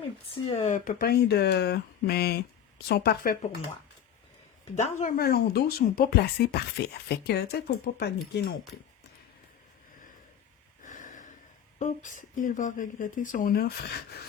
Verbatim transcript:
Mes petits euh, pépins de... mais ils sont parfaits pour moi. Puis dans un melon d'eau, ils ne sont pas placés parfaits. Fait que, tu sais, il ne faut pas paniquer non plus. Oups, il va regretter son offre.